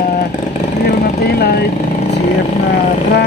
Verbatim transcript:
Uh, yung na taillight, C F na truck.